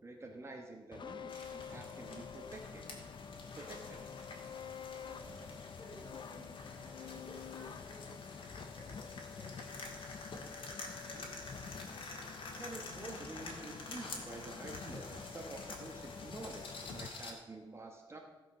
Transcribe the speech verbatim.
recognizing the need and actively protecting protecting. That is totally intrigued by the idea that some of the basic knowledge might have been passed up